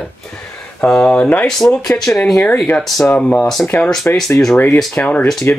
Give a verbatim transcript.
Uh, nice little kitchen in here. You got some uh, some counter space. They use a radius counter just to give